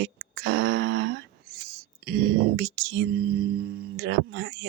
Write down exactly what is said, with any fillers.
mereka hmm, bikin drama ya.